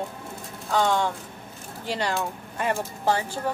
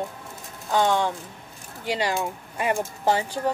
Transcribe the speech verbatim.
Um, you know, I have a bunch of them.